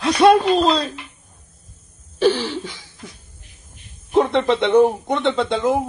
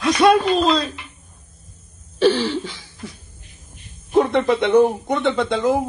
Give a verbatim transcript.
¡Algo, güey! ¡Corta el pantalón! ¡Corta el pantalón!